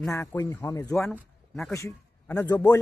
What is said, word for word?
ના કોઈને સામે જોવાનું ના કશું, અને જો બોલે